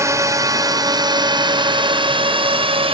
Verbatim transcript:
(no speech)